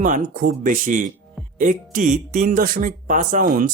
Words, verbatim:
মান খুব বেশি। একটি তিন দশমিক পাঁচ আউন্স